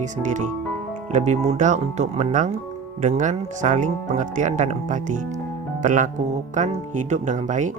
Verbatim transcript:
sendiri. Lebih mudah untuk menang dengan saling pengertian dan empati. Perlakukan hidup dengan baik,